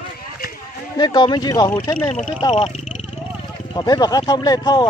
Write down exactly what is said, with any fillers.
nên cầu mình chỉ có hủ chết mềm một chút tàu à có biết bảo các thông lên thâu